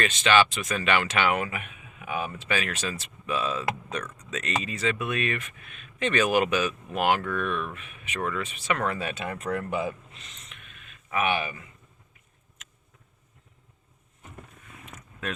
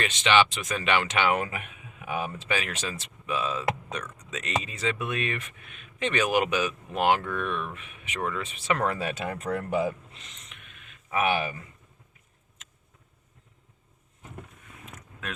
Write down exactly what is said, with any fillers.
stops within downtown. Um, it's been here since uh, the, the eighties, I believe. Maybe a little bit longer or shorter, somewhere in that time frame, but um,